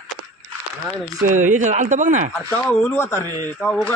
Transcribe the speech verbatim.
इथं आलतं बघ ना.